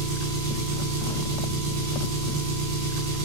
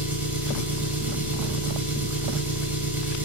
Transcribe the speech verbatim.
(no speech)